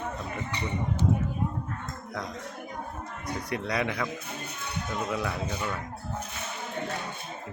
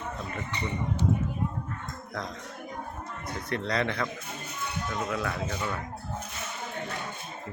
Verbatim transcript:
สำนึกคุณอ่าเสร็จสิ้นแล้วนะครับแล้วลูกหลานก็กำลัง